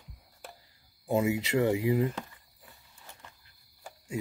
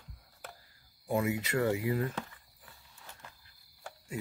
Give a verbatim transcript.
on each uh, unit.